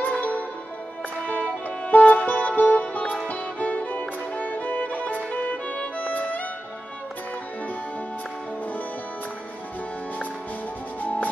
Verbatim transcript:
(no speech)